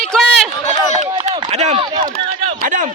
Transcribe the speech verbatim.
Adam. Adam.